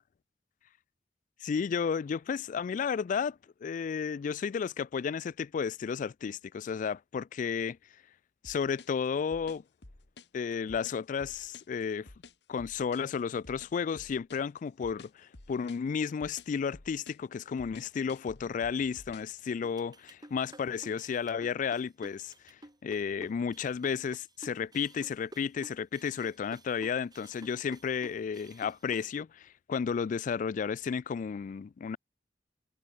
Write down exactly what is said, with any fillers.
Sí, yo, yo pues a mí la verdad, eh, yo soy de los que apoyan ese tipo de estilos artísticos, o sea, porque sobre todo eh, las otras eh, consolas o los otros juegos siempre van como por, por un mismo estilo artístico, que es como un estilo fotorrealista, un estilo más parecido sí, a la vida real y pues eh, muchas veces se repite y se repite y se repite y sobre todo en la actualidad, entonces yo siempre eh, aprecio cuando los desarrolladores tienen como un,